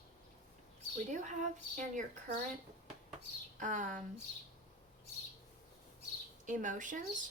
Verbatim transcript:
We do have, and your current um, emotions